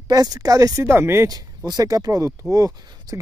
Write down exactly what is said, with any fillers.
Peço encarecidamente, você que é produtor, você